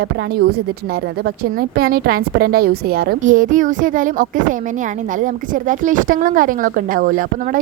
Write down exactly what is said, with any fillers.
പേപ്പറാണ് യൂസ് ചെയ്തിട്ടുണ്ടായിരുന്നത്. പക്ഷേ ഇന്നിപ്പോൾ ഞാൻ ട്രാൻസ്പെറൻ്റാണ് യൂസ് ചെയ്യാറ്. ഏത് യൂസ് ചെയ്താലും ഒക്കെ സെയിം തന്നെയാണ്. എന്നാലും നമുക്ക് ചെറുതായിട്ടുള്ള ഇഷ്ടങ്ങളും കാര്യങ്ങളൊക്കെ ഉണ്ടാവുമല്ലോ. അപ്പോൾ നമ്മുടെ